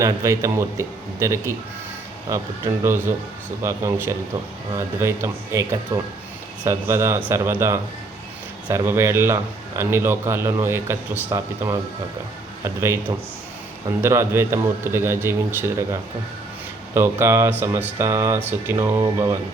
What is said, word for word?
అద్వైతమూర్తి ఇద్దరికి పుట్టినరోజు శుభాకాంక్షలతో అద్వైతం ఏకత్వం సర్వదా సర్వదా సర్వవేళ అన్ని లోకాల్లోనూ ఏకత్వం స్థాపితమగాక. అద్వైతం అందరూ అద్వైతమూర్తులుగా జీవించుదురుగాక. లోకా సమస్త సుఖినో భవంతు.